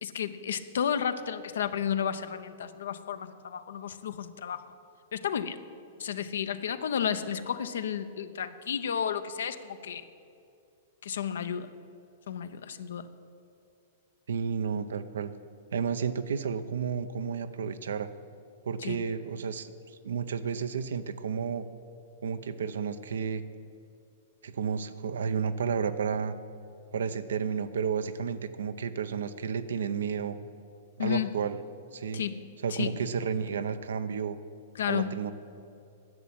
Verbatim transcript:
es que es todo el rato tengo que estar aprendiendo nuevas herramientas, nuevas formas de trabajo, nuevos flujos de trabajo. Pero está muy bien. O sea, es decir, al final cuando les, les coges el, el tranquillo o lo que sea, es como que, que son una ayuda. Son una ayuda, sin duda. Sí, no, tal cual. Además siento que es algo como, como de aprovechar, porque, Sí, o sea, es- muchas veces se siente como, como que personas que, que como s- co- hay una palabra para, para ese término, pero básicamente como que hay personas que le tienen miedo a lo ujú, actual, ¿sí? O sí, sea, como que se sí, reniegan al cambio, a la claro. tecnología.